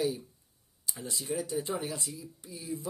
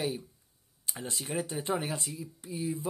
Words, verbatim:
la sigaretta elettronica, anzi i, i